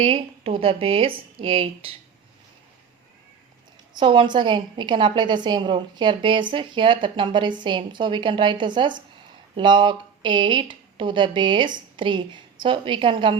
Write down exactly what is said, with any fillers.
three to the base eight. So once again we can apply the same rule. Here base, here that number is same. So we can write this as log eight to the base three. So we can come